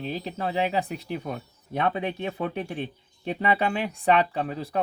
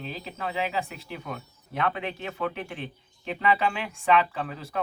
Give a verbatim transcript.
ये कितना हो जाएगा सिक्सटी फोर। यहाँ पे देखिए फोर्टी थ्री कितना कम है, सात कम है, तो उसका